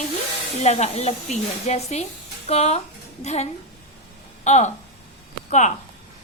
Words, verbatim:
ही लगा लगती है, जैसे क धन अ का।